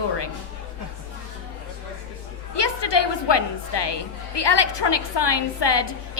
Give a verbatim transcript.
Boring. Yesterday was Wednesday. The electronic sign said,